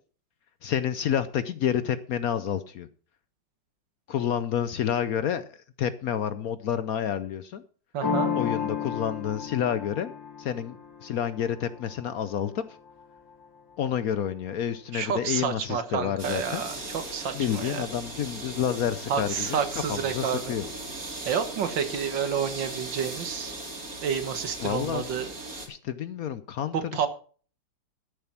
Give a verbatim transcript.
Senin silahtaki geri tepmeni azaltıyor. Kullandığın silaha göre tepme var. Modlarını ayarlıyorsun. Aha. Oyunda kullandığın silaha göre senin silahın geri tepmesini azaltıp ona göre oynuyor. E üstüne bir de Çok aim saçma assist'i var kanka ya. zaten. Çok saçma Bildiğin ya. adam dümdüz lazer sıkar Haksız gibi haksız kafamıza rekabet. sıkıyor. E yok mu peki böyle oynayabileceğimiz aim assist'in Valla olmadığı işte bilmiyorum bu Counter pub